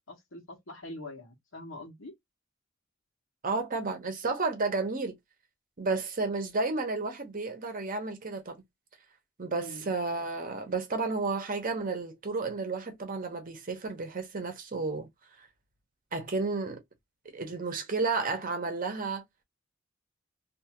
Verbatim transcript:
افصل فصلة حلوة يعني، فاهمة قصدي؟ اه طبعا السفر ده جميل، بس مش دايما الواحد بيقدر يعمل كده طبعا. بس امم. آه، بس طبعا هو حاجة من الطرق ان الواحد طبعا لما بيسافر بيحس نفسه اكن المشكلة اتعمل لها